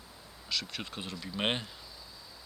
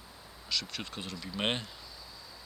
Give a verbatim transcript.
szybciutko zrobimy.